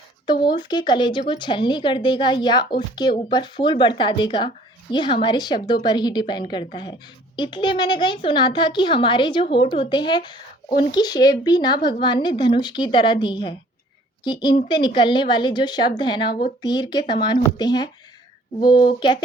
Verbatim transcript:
तो वो उसके कलेजे को छलनी कर देगा या उसके ऊपर फूल बरसा देगा, ये हमारे शब्दों पर ही डिपेंड करता है। इसलिए मैंने कहीं सुना था कि हमारे जो होठ होते हैं उनकी शेप भी ना भगवान ने धनुष की तरह दी है, कि इनसे निकलने वाले जो शब्द हैं ना वो तीर के समान होते हैं। वो कैसे